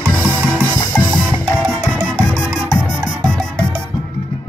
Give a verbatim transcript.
(no speech)